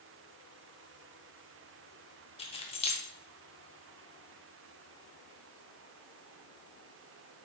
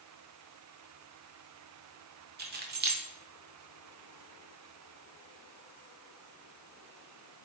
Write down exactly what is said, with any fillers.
(no speech)